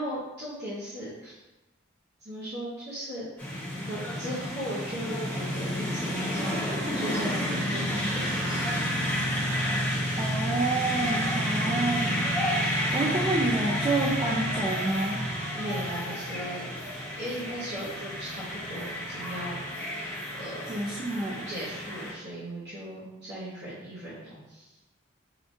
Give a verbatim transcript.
后重点是怎么说，就是我之后我就感觉自己比较注重哦哦，然后你有就搬走吗？没有啦，就是因为那时候就差不多已经要呃结束。结束，所以我就再忍一忍哦。